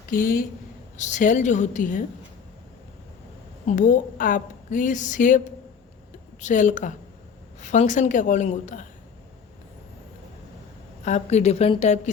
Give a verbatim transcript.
कि सेल जो होती है वो आपकी शेप सेल का फंक्शन के अकॉर्डिंग होता है। आपकी डिफरेंट टाइप की